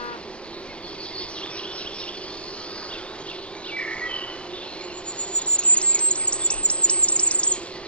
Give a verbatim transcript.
(no speech)